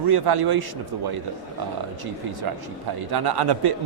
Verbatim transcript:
Re-evaluation of the way that uh, G Ps are actually paid, and a, and a bit